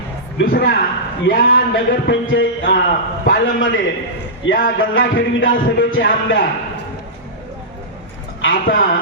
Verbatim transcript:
दुसरा, या नगरपंचायत पालनमध्ये या गंगाखेड विधानसभेचे आमदार आता